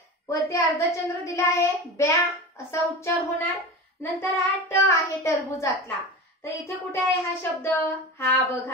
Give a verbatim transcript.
वरती अर्धचंद्र दिला आहे, ब्या असा उच्चार होणार. नंतर हा ट आहे टरबुजातला, तर इथे कुठे आहे हा शब्द, हा बघा